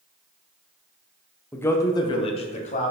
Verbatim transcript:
We go through the village, the cloud